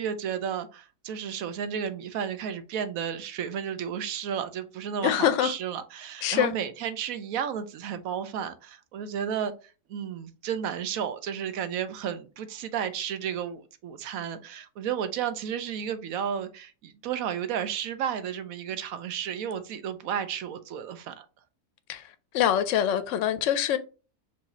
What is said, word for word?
就觉得就是首先这个米饭就开始变得水分就流失了，就不是那么好吃了。然后是。每天吃一样的紫菜包饭，我就觉得，嗯，真难受，就是感觉很不期待吃这个午午餐。我觉得我这样其实是一个比较多少有点儿失败的这么一个尝试，因为我自己都不爱吃我做的饭。了解了，可能就是